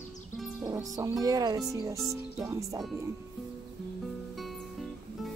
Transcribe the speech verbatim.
Pero son muy agradecidas, ya van a estar bien.